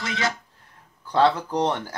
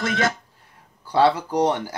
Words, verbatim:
Clavicle and